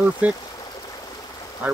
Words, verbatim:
perfect.